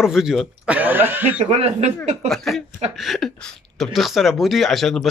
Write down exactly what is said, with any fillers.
فيديوهات. انت بتخسر يا مودي عشان